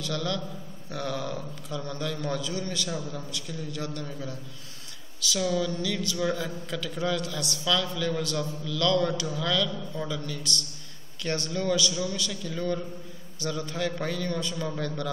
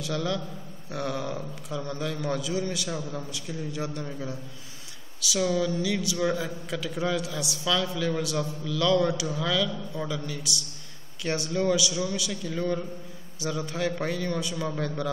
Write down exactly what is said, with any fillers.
انشالله کارمندای ماجور میشه و کدام مشکلی ایجاد نمیکنه. So needs were categorized as five levels of lower to higher order needs که از lower شروع میشه که lower ضرورت های پایینی ما شما باید برای